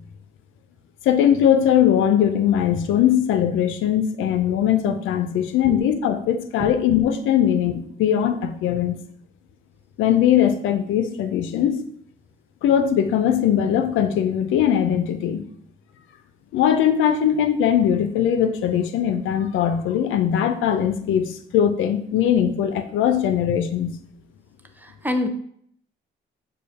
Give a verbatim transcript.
Certain clothes are worn during milestones, celebrations, and moments of transition, and these outfits carry emotional meaning beyond appearance. When we respect these traditions, clothes become a symbol of continuity and identity. Modern fashion can blend beautifully with tradition if done thoughtfully, and that balance keeps clothing meaningful across generations. And